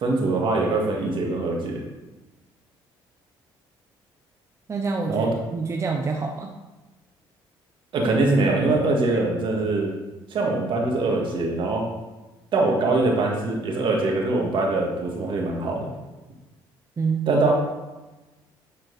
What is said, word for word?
分组的话也会分一节跟二节。那这样我觉得，你觉得这样比较好吗？呃，肯定是没有，因为二阶的人真的是，像我们班就是二阶，然后但我高一的班是也是二阶，可是我们班的读书还是蛮好的。嗯。但到